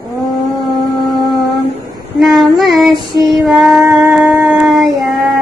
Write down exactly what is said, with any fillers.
Om Namah Shivaya.